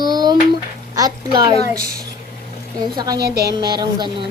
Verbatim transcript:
Medium at large. Yan sa kanya din, merong ganun.